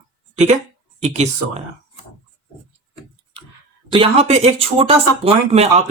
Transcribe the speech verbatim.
ठीक है, इक्कीस सौ आया। तो यहां पे एक छोटा सा पॉइंट में आप